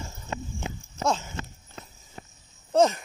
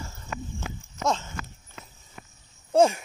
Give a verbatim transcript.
Ah. Ah.